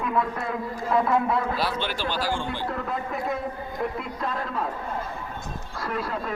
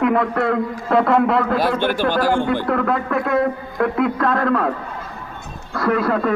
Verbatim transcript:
প্রথম বল থেকে মৃত্যুর ব্যাট থেকে একটি চারের মাস, সেই সাথে